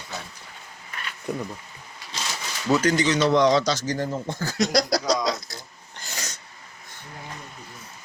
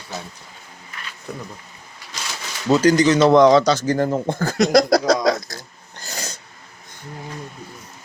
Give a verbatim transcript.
plancha. Ito na ba? Buti hindi ko nawakan, tapos ginanong ko. Grabe.